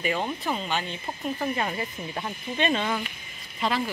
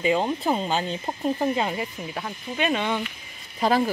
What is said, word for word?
네, 엄청 많이 폭풍 성장을 했습니다. 한 두 배는 자란 것